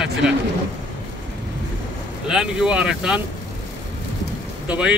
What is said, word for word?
laamigii waa aragtaan dabayl